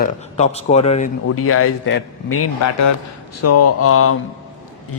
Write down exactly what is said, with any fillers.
top scorer in O D Is, their main batter. So um,